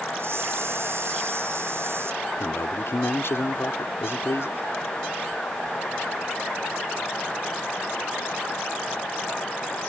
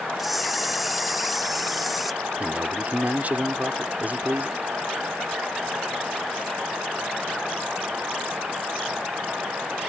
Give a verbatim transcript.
Nobody can manage their own pocket physically.